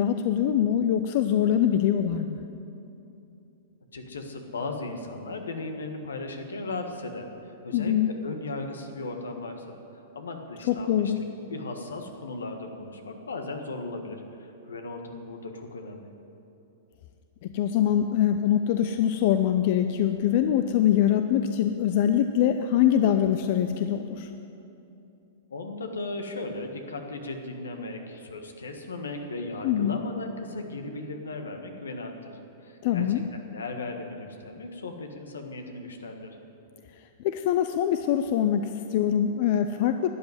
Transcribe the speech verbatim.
rahat oluyor mu yoksa zorlanabiliyorlar mı? Açıkçası bazı insanlar deneyimlerini paylaşırken rahat hisseder. Hı hı. Özellikle ön yargısız bir ortam varsa. Ama Çok doğru. dışlanmışlık gibi hassas konularda konuşmak bazen zor olabilir. Güven ortamı burada çok önemli. Peki o zaman e, bu noktada şunu sormam gerekiyor. Güven ortamı yaratmak için özellikle hangi davranışlar etkili olur? Onda da şöyle dikkatlice dinlemek, söz kesmemek ve Hı hı. yargılamadan kısa geri bildirimler vermek güveni arttırır. Tamam. Gerçekten değer verdiğini göstermek sohbetin samimiyetini güçlendirir. Peki sana son bir soru sormak istiyorum. Eee, farklı